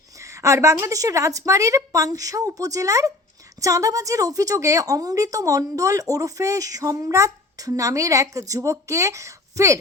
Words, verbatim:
আর বাংলাদেশের রাজবাড়ির পাংশা উপজেলার চাঁদাবাজির অভিযোগে অমৃত মণ্ডল ওরফে সম্রাট নামের এক যুবককে ফের